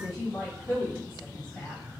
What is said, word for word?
If you like Chloe, said Miss Mapp.